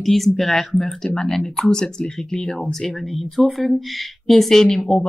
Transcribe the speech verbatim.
In diesem Bereich möchte man eine zusätzliche Gliederungsebene hinzufügen. Wir sehen im oberen